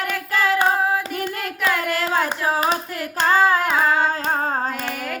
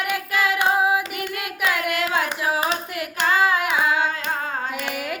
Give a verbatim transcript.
करो दिन करवा चौथ का आया है।